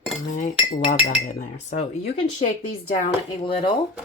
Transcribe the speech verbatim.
I love that in there. So you can shake these down a little